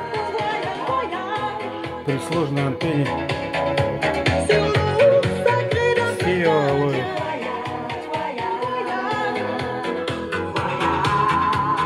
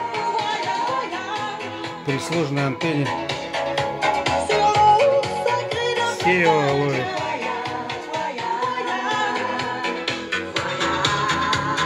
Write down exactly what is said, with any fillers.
При сложной антенне стерео ловит.